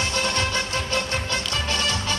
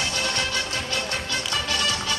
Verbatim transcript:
(no speech)